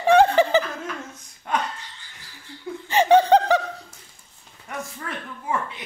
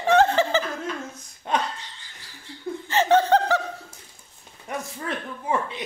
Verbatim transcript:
It is. That's for the morning.